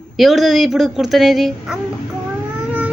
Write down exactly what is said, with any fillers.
ఎవరిది ఇప్పుడు కుడతనేది?